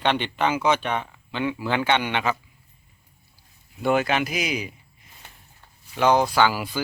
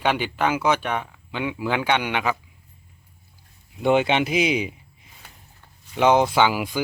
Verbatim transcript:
การติดตั้งก็จะเหมือนเหมือนกันนะครับโดยการที่เราสั่งซื้อ